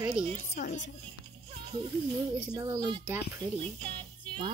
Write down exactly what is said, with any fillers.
pretty. Sorry, sorry. Who knew Isabella looked that pretty? Wow.